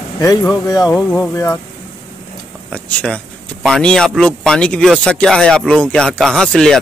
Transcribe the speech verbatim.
यही हो गया हो हो गया। अच्छा, तो पानी आप लोग पानी की व्यवस्था क्या है आप लोगों के यहाँ, कहाँ से ले